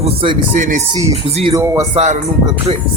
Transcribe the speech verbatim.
Você me C N C, cozido ou assado nunca cresce.